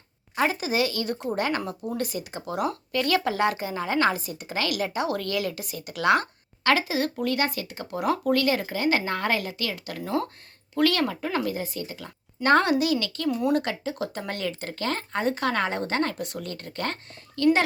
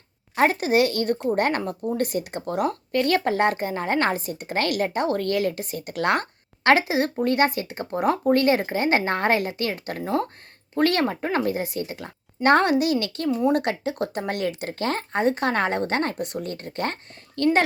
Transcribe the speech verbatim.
அடுத்தது இது கூட நம்ம பூண்டு சேர்த்துக்க போகிறோம். பெரிய பல்லாக இருக்கிறதுனால நாலு சேர்த்துக்கிறேன், இல்லாட்டா ஒரு ஏழு எட்டு சேர்த்துக்கலாம். அடுத்தது புளி தான் சேர்த்துக்க போகிறோம். புளியில் இருக்கிற இந்த நாரை எல்லாத்தையும் எடுத்துடணும். புளியை மட்டும் நம்ம இதில் சேர்த்துக்கலாம். நான் வந்து இன்றைக்கி மூணு கட்டு கொத்தமல்லி எடுத்திருக்கேன். அதுக்கான அளவு தான் நான் இப்போ சொல்லிகிட்டு இருக்கேன். இந்த